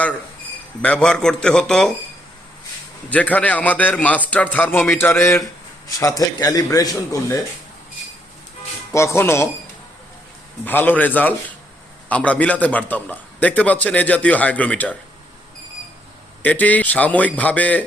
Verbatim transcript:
ব্যবহার করতে হতো, যেখানে আমাদের মাস্টার থার্মোমিটারের সাথে ক্যালিব্রেশন করলে কখনো ভালো রেজাল্ট আমরা মিলাতে পারতাম না। দেখতে পাচ্ছেন এই জাতীয় হাইগ্রোমিটার, এটি সাময়িকভাবে